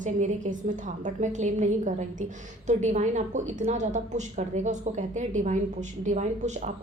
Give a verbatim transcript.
से मेरे केस में था, बट मैं क्लेम नहीं कर रही थी। तो डिवाइन आपको इतना ज़्यादा पुश कर देगा, उसको कहते हैं डिवाइन पुश। डिवाइन पुश आप